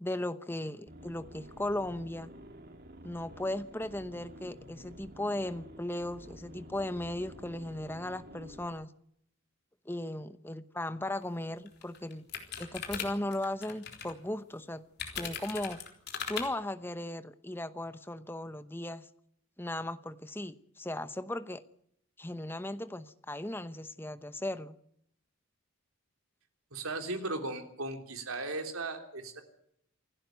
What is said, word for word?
de lo que, de lo que es Colombia, no puedes pretender que ese tipo de empleos, ese tipo de medios que le generan a las personas eh, el pan para comer, porque el- estas personas no lo hacen por gusto, o sea, tú como, tú no vas a querer ir a coger sol todos los días, nada más porque sí, se hace porque genuinamente pues hay una necesidad de hacerlo. O sea, sí, pero con, con quizá esa, esa,